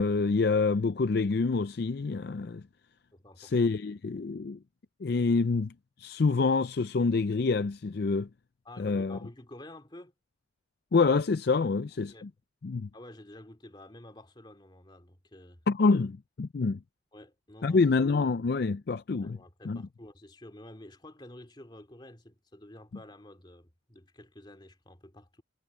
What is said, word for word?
Euh, il y a beaucoup de légumes aussi. euh, Ça, c'est important. c'est, et souvent, ce sont des grillades, si tu veux. Ah, comme le Euh, barbecue coréen un peu? voilà, c'est ça, oui, c'est Ok. ça. Ah ouais, j'ai déjà goûté. Bah, même à Barcelone, on en a. Donc, euh, ouais, non, Ah non, oui, c'est maintenant, oui, partout. ouais, bon, après Oui. partout, hein, c'est sûr. Mais ouais, mais je crois que la nourriture euh, coréenne, c'est- ça devient un peu à la mode euh, depuis quelques années, je crois, un peu partout.